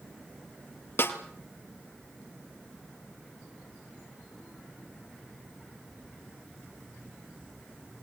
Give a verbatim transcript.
(no speech)